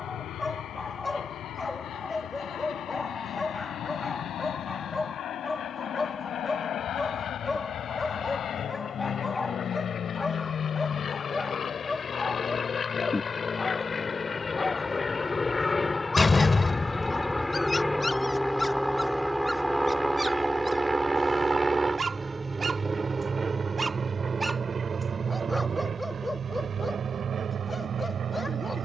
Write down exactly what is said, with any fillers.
(no speech)